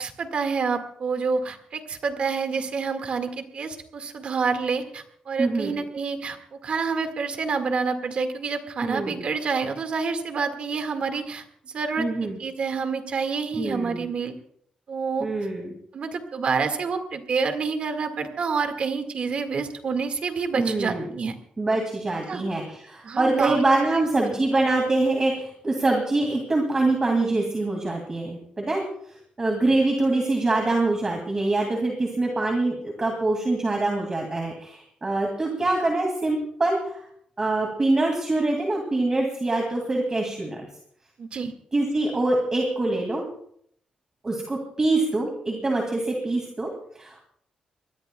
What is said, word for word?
Tricks पता है आपको, जो ट्रिक्स पता है जिससे हम खाने के टेस्ट को सुधार लें और हुँ, कहीं न हुँ। कहीं वो खाना हमें फिर से ना बनाना पड़ जाए, क्योंकि जब खाना हुँ। बिगड़ जाएगा तो ज़ाहिर-सी बात है ये हमारी ज़रूरत हुँ, की हुँ। चीज़ है, हमें चाहिए ही हमारी हुँ। मील। तो हुँ। मतलब दोबारा से वो प्रिपेयर नहीं करना पड़ता और कहीं चीज़ें वेस्ट होने से भी बच जाती हैं। हुँ, बच अच्छा, जाती है। और हम कई बात बार कर ना रहे हम थे। सब्ज़ी बनाते हैं, तो सब्ज़ी एकदम पानी-पानी जैसी हो जाती है, पता है? अ, ग्रेवी थोड़ी-सी ज़्यादा हो जाती है या तो फिर किसी में पानी का पोर्शन ज़्यादा हो जाता है। अ, तो क्या करना है सिंपल अ, पीनट्स जो रहते हैं ना, पीनट्स या तो फिर कैश्यू नट्स, जी, किसी और एक को ले लो, उसको पीस दो, एकदम अच्छे से पीस दो